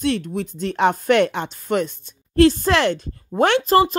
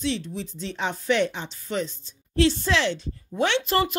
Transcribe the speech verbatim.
proceed with the affair at first. He said when Tonto